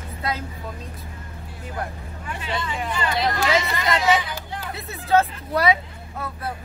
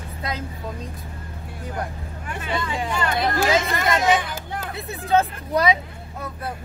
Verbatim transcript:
It's time for me to give back. This is just one of the